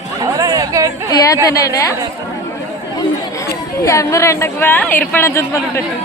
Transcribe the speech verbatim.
ಹೇಳ್ತೇನೆ ಕ್ಯಾಮ್ರಾ ಇರ್ಪಣ ಜೊತೆ ಬಂದ್ಬಿಟ್ಟು